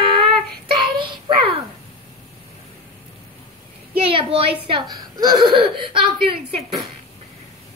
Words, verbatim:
Daddy, bro. Yeah, yeah, boys. So I'm feeling sick.